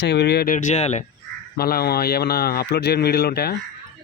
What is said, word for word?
Video edit చేయాలి, మళ్ళీ ఏమైనా అప్లోడ్ చేయని వీడియోలు ఉంటాయా?